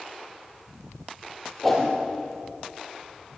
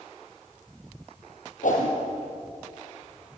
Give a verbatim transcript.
(no speech)